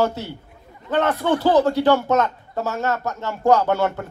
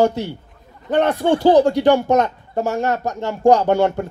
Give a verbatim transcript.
Oti ngalas ko tu bagi dom pelat temanga pat ngam kuak banwan